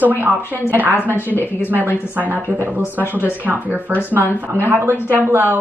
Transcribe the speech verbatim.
So many options, and as mentioned, if you use my link to sign up, you'll get a little special discount for your first month. I'm gonna have a link down below.